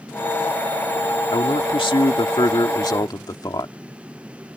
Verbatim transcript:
I will not pursue the further result of the thought.